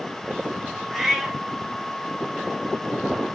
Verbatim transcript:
(no speech)